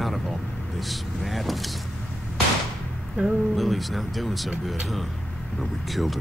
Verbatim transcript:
Out of all this madness. Oh. Lily's not doing so good, huh? Well, we killed her.